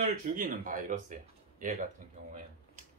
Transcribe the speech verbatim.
을 죽이는 바이러스예요. 얘 같은 경우에는